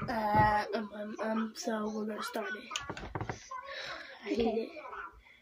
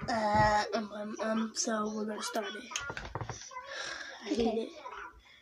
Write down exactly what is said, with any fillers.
Uh, um, um, um, so we're gonna start it. I hate it.